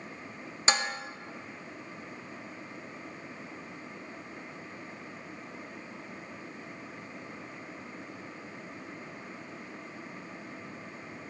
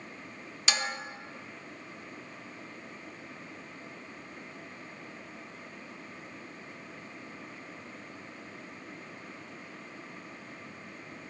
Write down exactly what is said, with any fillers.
(no speech)